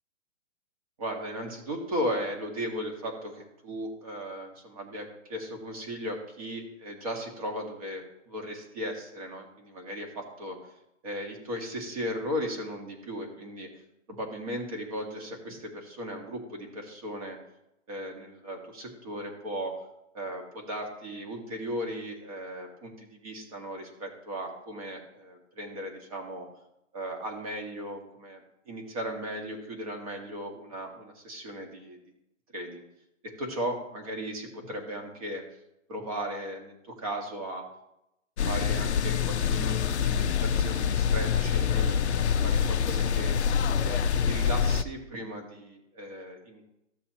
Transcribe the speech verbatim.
Guarda, innanzitutto è lodevole il fatto che tu, uhm, insomma abbia chiesto consiglio a chi, ehm, già si trova dove vorresti essere, no, e quindi magari ha fatto, ehm, i tuoi stessi errori se non di più, e quindi probabilmente rivolgersi a queste persone, a un gruppo di persone, ehm, nel tuo settore può ehm, può darti ulteriori, ehm, punti di vista, no, rispetto a come, ehm, prendere diciamo, ehm, al meglio, come iniziare al meglio, chiudere al meglio una una sessione di di trading. Detto ciò, magari si potrebbe anche provare, nel tuo caso, a fare anche qualche minuto di meditazione, di stretching, fare qualcosa che, ehm, ti rilassi prima di, ehm, ini